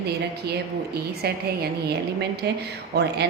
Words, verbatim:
दे रखी है वो ए सेट है यानी ए एलिमेंट है और एन